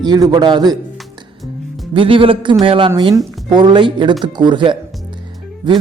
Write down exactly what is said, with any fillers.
ஈடுபடாது. விதிவிலக்கு மேலாண்மையின் பொருளை எடுத்து கூறுக.